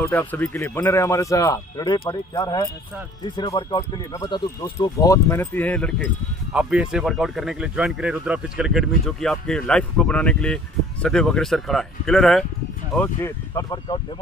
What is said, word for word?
आप सभी के लिए बने रहे हमारे साथ। रेडी पड़ी तैयार है तीसरे वर्कआउट के लिए। मैं बता दूं दोस्तों, बहुत मेहनती हैं लड़के। आप भी ऐसे वर्कआउट करने के लिए ज्वाइन करें रुद्रा फिजिकल एकेडमी, जो कि आपके लाइफ को बनाने के लिए सदैव अग्रसर खड़ा है। क्लियर है? Okay, third workout